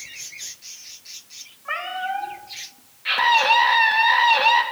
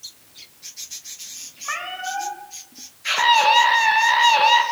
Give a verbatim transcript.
(no speech)